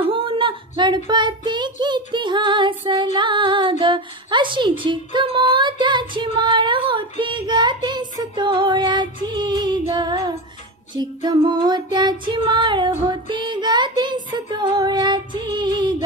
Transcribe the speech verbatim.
गणपती किती हासला ग, अशी चिक मोत्याची माळ होती ग तीस तोळ्याची ग, चिक मोत्याची माळ होती ग तीस तोळ्याची ग.